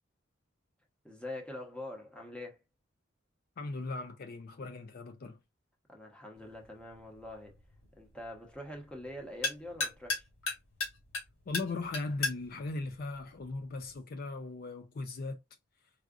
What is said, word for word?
ازيك؟ ايه الاخبار؟ عامل ايه؟ الحمد لله يا عم كريم، اخبارك انت يا دكتور؟ انا الحمد لله تمام والله. انت بتروح الكليه الايام دي ولا ما بتروحش؟ والله بروح اعدل الحاجات اللي فيها حضور بس وكده و- وكويزات.